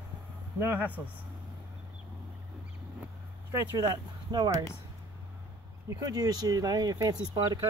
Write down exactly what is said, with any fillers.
No hassles. Straight through that, no worries. You could use, you know, your fancy Spyderco